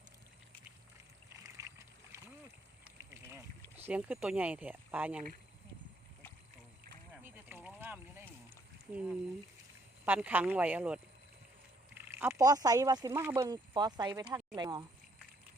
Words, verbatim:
เสียงคือตัวใหญ่แท้ปลายังมีแต่ตัวงามอยู่ในนี่อืมปันขังไว้อรดเอาปอไซว่าสิมาเบิ่งปอไซไปทางไหนอ๋อ